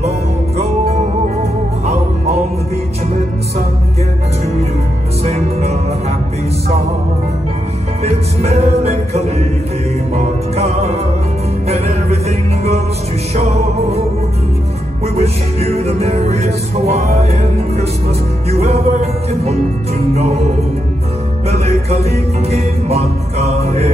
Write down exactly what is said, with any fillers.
Go out on the beach and let the sun get to you. Sing a happy song. It's Mele Kalikimaka, and everything goes to show. We wish you the merriest Hawaiian Christmas you ever can hope to know. Mele Kalikimaka.